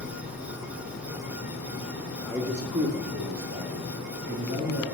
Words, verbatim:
I just